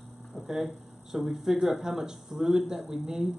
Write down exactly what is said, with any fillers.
Okay, so we figure out how much fluid that we need.